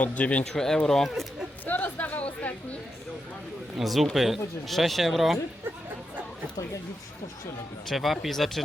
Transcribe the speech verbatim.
Od dziewięć euro. Kto rozdawał ostatni? Zupy sześć euro. Czewapi zaczyna